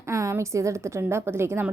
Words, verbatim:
Mix ചെയ്തെടുത്തിട്ടുണ്ട്. അപ്പോൾ അതിലേക്ക് നമ്മൾ